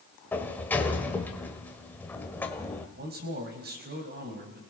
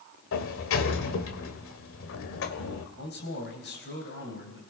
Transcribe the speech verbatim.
Once more he strode onward with